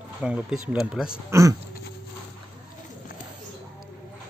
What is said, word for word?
kurang lebih sembilan belas.